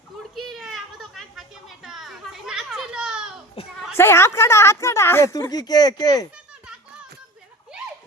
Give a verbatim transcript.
তুর্কি রে আমার দোকানে থাকে মেয়েটা সেই নাচছিল সেই হাত কাটা হাত কাটা কে তুর্কি কে কে